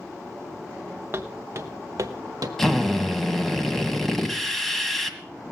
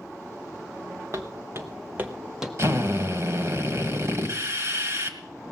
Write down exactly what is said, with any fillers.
(no speech)